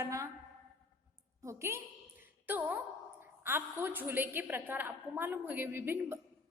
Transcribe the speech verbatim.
करना। ओके, तो आपको झूले के प्रकार आपको मालूम होंगे, विभिन्न